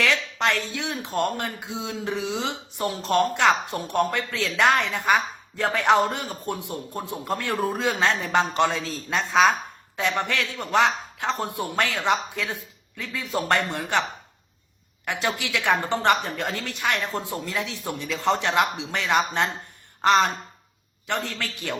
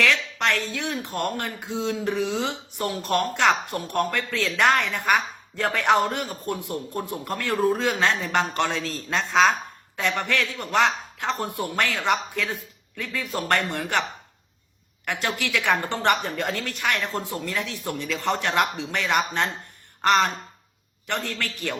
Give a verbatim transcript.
เอสไปยื่นขอเงินคืนหรือส่งของกลับส่งของไปเปลี่ยนได้นะคะอย่าไปเอาเรื่องกับคนส่งคนส่งเขาไม่รู้เรื่องนะในบางกรณีนะคะแต่ประเภทที่บอกว่าถ้าคนส่งไม่รับเคสรีบๆส่งไปเหมือนกับเจ้ากี้เจ้าการเราต้องรับอย่างเดียวอันนี้ไม่ใช่นะคนส่งมีหน้าที่ส่งอย่างเดียวเขาจะรับหรือไม่รับนั้นอ่าเจ้าที่ไม่เกี่ยว